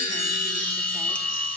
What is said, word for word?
trying to use the tag.